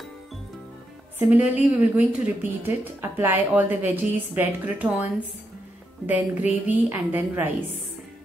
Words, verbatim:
Similarly, we will going to repeat it. Apply all the veggies, bread croutons, then gravy and then rice.